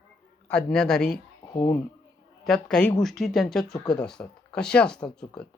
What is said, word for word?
आज्ञाधारी होऊन त्यात काही गोष्टी त्यांच्या चुकत असतात. कशा असतात चुकत?